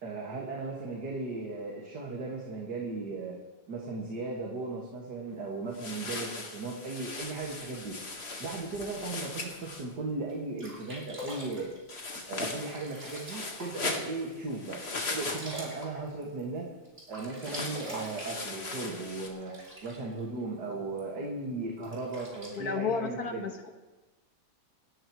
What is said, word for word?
آآ هل أنا مثلًا جالي آه، الشهر ده مثلًا جالي آه، مثلًا زيادة bonus مثلًا أو مثلًا جالي خصومات أي أي حاجة من الحاجات دي. بعد كده بقى بعد ما تخش تخصم كل أي التزامات أو أي آآ أي حاجة من الحاجات دي، تبدأ بقى إيه تشوف بقى، تبدأ تشوف مثلًا أنا هاصرف من ده آآ مثلًا آآ أكل وشرب ومثلًا هدوم أو أي كهربا أو أي ولو حاجة من هو الحاجات مثلا دي. مسؤول